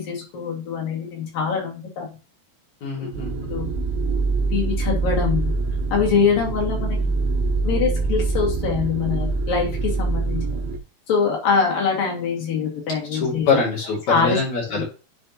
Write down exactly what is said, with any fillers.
చేసుకోవద్దు అనేది నేను చాలా నమ్ముతాను. ఇప్పుడు టీవీ చదవడం అవి చేయడం వల్ల మనకి వేరే స్కిల్స్ వస్తాయండి మన లైఫ్‌కి సంబంధించినవి. సో, ఆహ్, అలా టైమ్ వేస్ట్ చేయొద్దు. టైమ్ వేస్ట్ సూపర్ అండి. సూపర్. చాలా నిజంగా అసలు.